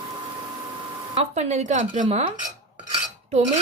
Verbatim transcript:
of பண்ணதுக்கு அப்புறமா tomato